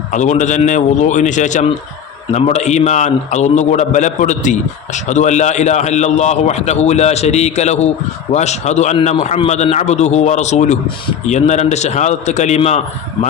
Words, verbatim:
അതുകൊണ്ട് തന്നെ വുളൂഇന് ശേഷം നമ്മുടെ ഈമാൻ അതൊന്നുകൂടെ ബലപ്പെടുത്തി അഷ്ഹദു അല്ലാ ഇലാഹ ഇല്ലല്ലാഹു വഹ്ദഹു ലാ ശരീക ലഹു വഅഷ്ഹദു അന്ന മുഹമ്മദൻ അബ്ദുഹു വറസൂലുഹു എന്ന രണ്ട് ഷഹാദത്ത് കലിമ